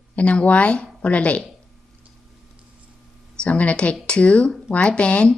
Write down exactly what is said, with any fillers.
and then y คนละเลข so I'm going to take two y เป็น